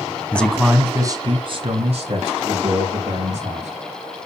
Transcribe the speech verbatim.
As he climbed the steep stony steps to the door of the Baron's house,